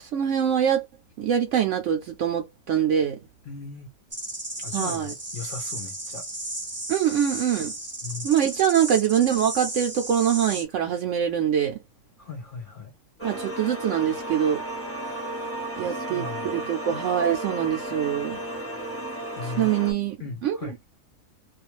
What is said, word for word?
その辺はや、やりたいなとずっと思ったんで、うん。あ、じゃあ、はい。良さそう、めっちゃ。うんうんうん。うん。まあ一応なんか自分でも分かってるところの範囲から始めれるんで、はいはいはい。まあちょっとずつなんですけど、やっていっそうなんや。てるとこ、はい、そうなんですよ。ちなみに、えー、に、んうん、はい。